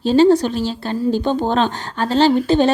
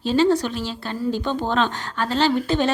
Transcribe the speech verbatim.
என்னங்க சொல்கிறீங்க? கண்டிப்பாக போகிறோம். அதெல்லாம் விட்டு வில